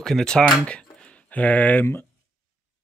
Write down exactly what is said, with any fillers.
in the tank. Um,